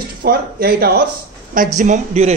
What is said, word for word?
for eight hours maximum duration.